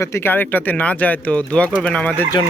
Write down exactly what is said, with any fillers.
থেকে আরেকটাতে না যায়, তো দোয়া করবেন আমাদের জন্য।